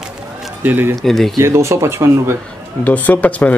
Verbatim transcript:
ये लीजिए, ये देखिए, ये दो सौ पचपन रुपये दो सौ पचपन